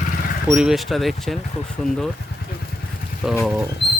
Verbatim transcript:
পরিবেশটা দেখছেন খুব সুন্দর। তো